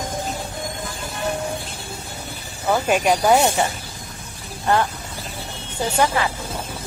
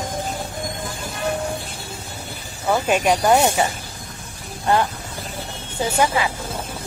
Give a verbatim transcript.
Ok kìa, tới rồi kìa. Đó, siêu sát hạch.